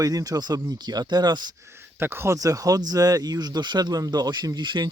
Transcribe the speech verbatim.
pojedyncze osobniki, a teraz tak chodzę, chodzę i już doszedłem do osiemdziesięciu